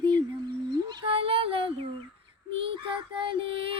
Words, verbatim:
దినం కలలలో నీ కథలే